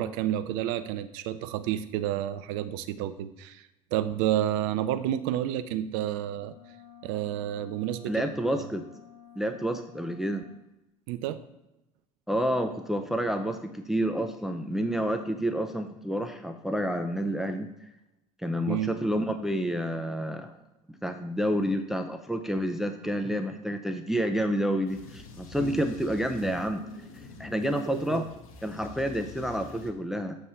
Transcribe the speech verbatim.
كاملة وكده، لا كانت شوية تخاطيف كده، حاجات بسيطة وكده. طب آه، أنا برضو ممكن أقول لك أنت، آه، بمناسبة لعبت باسكت لعبت باسكت قبل كده. أنت اه كنت بتفرج على الباسكت كتير اصلا، مني اوقات كتير اصلا كنت بروح اتفرج على النادي الاهلي. كان الماتشات مم. اللي هم بي آه، بتاعت الدوري دي، بتاعت افريقيا بالذات، كان اللي هي محتاجه تشجيع جامد اوي دي. الماتشات دي كانت بتبقى جامده يا عم. احنا جينا فتره كان حرفيا دايسين على افريقيا كلها.